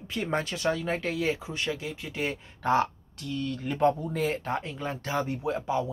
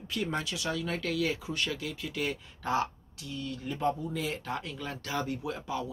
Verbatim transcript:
ဖြစ် Manchester United ရဲ့ crucial game ဖြစ်တဲ့ဒါဒီ Liverpool နဲ့ဒါ England derby ပွဲအပါ